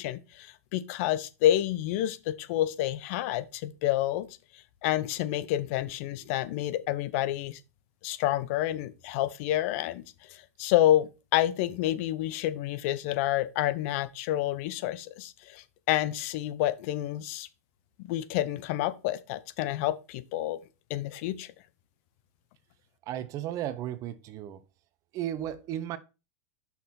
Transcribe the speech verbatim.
because they used the tools they had to build and to make inventions that made everybody stronger and healthier. And so I think maybe we should revisit our, our natural resources and see what things we can come up with that's going to help people in the future. I totally agree with you. It, wa- in my